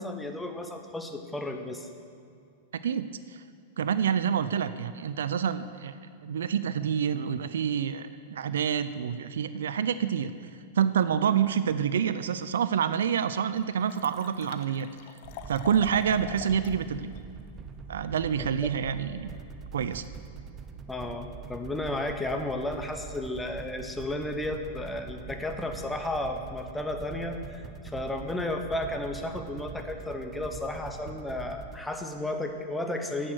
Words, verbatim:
مثلًا يا دوبك مثلًا تخش تتفرج بس. أكيد، وكمان يعني زي ما قُلت لك يعني أنت أساسًا آآ بيبقى في تخدير ويبقى في إعداد وبيبقى في بيبقى حاجات كتير، فأنت الموضوع بيمشي تدريجيًا أساسًا سواء في العملية أو سواء أنت كمان في تعرُّضك للعمليات، فكل حاجة بتحس إن هي بتيجي بالتدريج، فده اللي بيخلّيها يعني كويسة. آه، ربنا معاك يا عم والله أنا حاسس ال الشغلانة ديّة الدكاترة بصراحة في مرتبة تانية، فربنا يوفقك، أنا مش هاخد من وقتك أكتر من كده بصراحة عشان حاسس بوقتك وقتك ثمين.